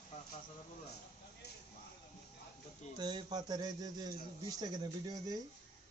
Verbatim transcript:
তো এই পাতারে যে বিশ টাকা ভিডিও দেই